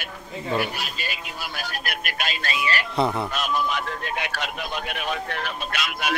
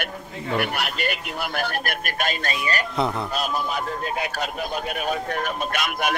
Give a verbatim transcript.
माझे किंवा मॅनेजरचे काही नाही आहे. मग माझं जे काय खर्च वगैरे होते काम झालं